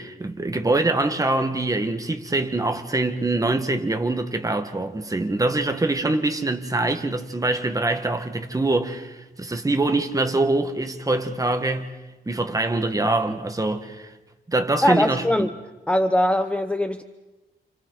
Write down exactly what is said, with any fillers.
Gebäude anschauen, die im siebzehnten., achtzehnten., neunzehnten. Jahrhundert gebaut worden sind. Und das ist natürlich schon ein bisschen ein Zeichen, dass zum Beispiel im Bereich der Architektur, dass das Niveau nicht mehr so hoch ist heutzutage wie vor dreihundert Jahren. Also da, das ja, finde ich noch spannend. Also da auf jeden Fall gebe ich